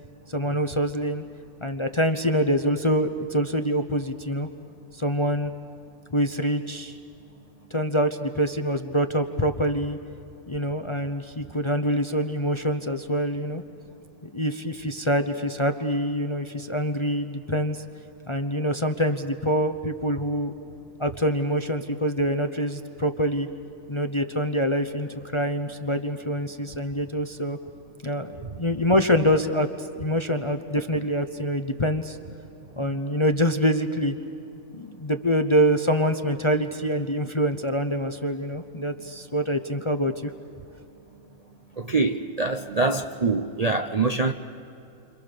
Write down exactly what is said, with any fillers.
someone who's hustling. And at times, you know, there's also it's also the opposite. You know, someone who is rich, turns out the person was brought up properly, you know, and he could handle his own emotions as well. You know, if if he's sad, if he's happy, you know, if he's angry, depends. And you know, sometimes the poor people who act on emotions because they were not raised properly, you know, they turn their life into crimes, bad influences, and ghettos. So uh, emotion does act. Emotion act, definitely acts. You know, it depends on, you know, just basically the the someone's mentality and the influence around them as well. You know, that's what I think. How about you? Okay, that's that's cool. Yeah, emotion